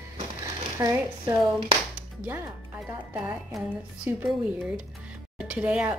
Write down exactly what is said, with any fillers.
Alright, so yeah, I got that and it's super weird. But today I